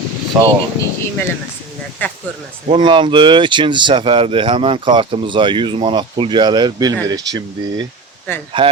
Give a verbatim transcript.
Sağ ol. Yemələməsinlər, dəf görməsinlər. Bundandır, ikinci səfərdir. Həmən kartımıza yüz manat pul gəlir. Bilmirik kimdir. Bəli.